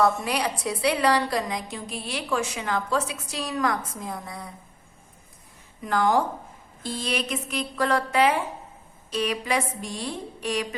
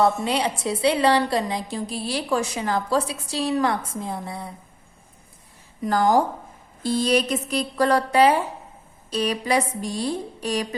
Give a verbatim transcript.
आपने अच्छे से लर्न करना है क्योंकि ये क्वेश्चन आपको सिक्सटीन मार्क्स में आना है। नाउ ई ए किसके इक्वल होता है? ए प्लस बी, ए